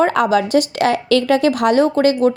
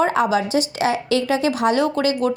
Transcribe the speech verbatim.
আবার জাস্ট এটাকে ভালো করে গোটা